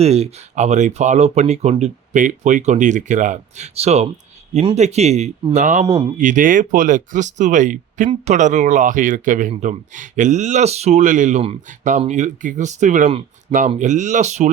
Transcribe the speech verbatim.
அவரை ஃபாலோ பண்ணி கொண்டு போய் கொண்டு இருக்கிறார். ஸோ இன்றைக்கு நாமும் இதே போல கிறிஸ்துவை பின்தொடர்வர்களாக இருக்க வேண்டும். எல்லா சூழலிலும் நாம் கிறிஸ்துவிடம் நாம் எல்லா சூழ